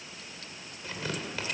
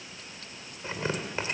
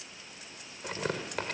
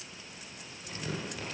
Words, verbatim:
(no speech)